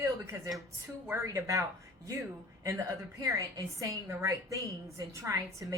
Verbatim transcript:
because they're too worried about you and the other parent and saying the right things and trying to make